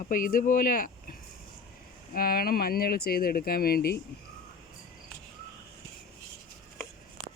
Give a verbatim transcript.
അപ്പോൾ ഇതുപോലെ ആണ് മഞ്ഞൾ ചെയ്തെടുക്കാൻ വേണ്ടി.